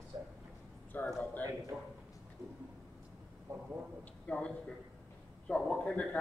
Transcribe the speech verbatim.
Sorry about that. One more? No, it's good. So what kind of